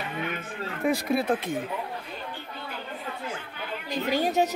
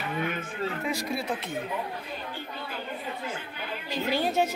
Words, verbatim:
Hum, tá escrito aqui. Livrinho de